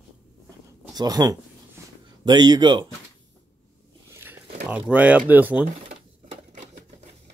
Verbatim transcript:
So, there you go. I'll grab this one.